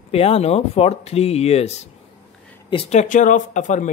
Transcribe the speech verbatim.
piano for three years. Structure of affirmative